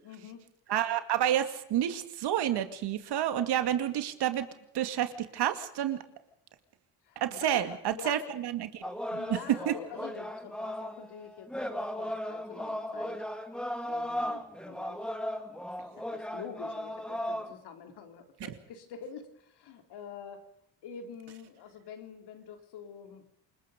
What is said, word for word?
Mhm. Äh, aber jetzt nicht so in der Tiefe. Und ja, wenn du dich damit beschäftigt hast, dann erzähl, erzähl von deinen Ergebnissen. Ja, also das ist ja ganz logisch in direktem Zusammenhang festgestellt. Äh, eben, also wenn, wenn durch so